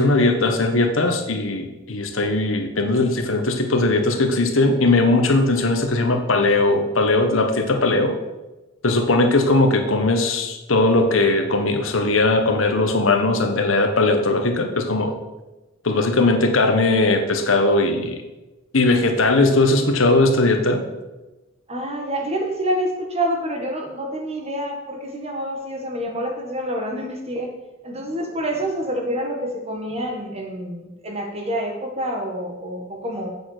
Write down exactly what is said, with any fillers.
una dieta, hacer dietas y, y estoy viendo los diferentes tipos de dietas que existen y me llama mucho la atención esta que se llama paleo, paleo, la dieta paleo. Se supone que es como que comes todo lo que comí- solía comer los humanos en la edad paleontológica, que es como, pues básicamente carne, pescado y, y vegetales. ¿Tú has escuchado de esta dieta? Ah, ya, fíjate que sí la había escuchado, pero yo no, no tenía idea por qué se llamaba así, o sea, me llamó la atención, la verdad no investigué. Entonces es por eso, o sea, se refiere a lo que se comía en, en, en aquella época o, o, o cómo.